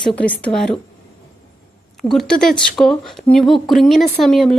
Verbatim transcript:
యేసుక్రీస్తు వారు. గుర్తు తెచ్చుకో, నువ్వు కృంగిన సమయంలో